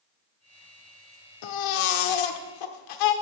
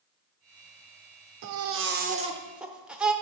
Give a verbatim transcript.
(no speech)